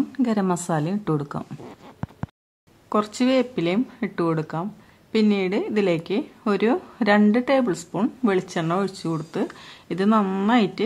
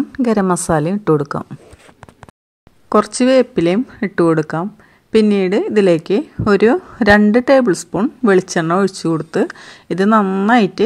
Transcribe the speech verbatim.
ഗരം മസാലയും ഇട്ട് കൊടുക്കാം. കുറച്ച് വേപ്പിലയും ഇട്ട് കൊടുക്കാം. പിന്നീട് ഇതിലേക്ക് ഒരു രണ്ട് ടേബിൾ സ്പൂൺ വെളിച്ചെണ്ണ ഒഴിച്ചു കൊടുത്ത് ഇത് നന്നായിട്ട്